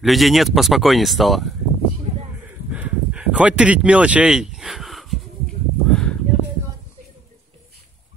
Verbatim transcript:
Людей нет, поспокойнее стало. Хватит тырить мелочи, эй.